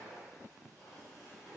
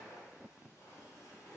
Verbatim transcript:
(no speech)